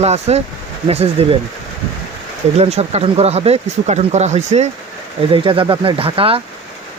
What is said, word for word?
আছে মেসেজ দেবেন। এগুলো সব কার্টুন করা হবে, কিছু কার্টুন করা হয়েছে। এই যে এটা যাবে আপনার ঢাকা,